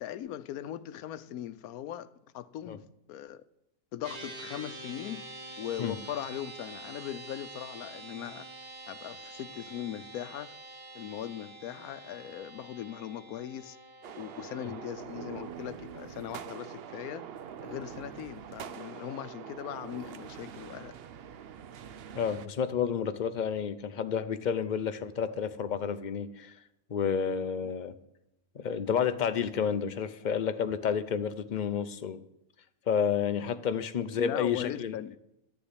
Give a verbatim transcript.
تقريبا كده لمده خمس سنين، فهو حطهم في في ضغطه خمس سنين ووفروا عليهم سنه. انا بالنسبه لي بصراحه لا، ان انا ابقى في ست سنين مرتاحه، المواد مرتاحه، آه، باخد المعلومه كويس، وسنه الامتياز دي زي ما قلت لك يبقى سنه واحده بس كفايه غير سنتين، فهم عشان كده بقى عاملين مشاكل وقلق. اه وسمعت برضه مرتباتها، يعني كان حد واحد بيتكلم بيقول لك شهر تلات آلاف و4000 جنيه، و ده بعد التعديل كمان، ده مش عارف قال لك قبل التعديل كان بياخدوا اتنين ونص و... فيعني حتى مش مجزية لا بأي هو شكل. لسه